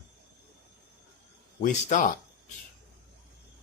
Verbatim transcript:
We stopped.